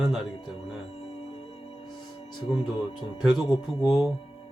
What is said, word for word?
하는 날이기 때문에 지금도 좀 배도 고프고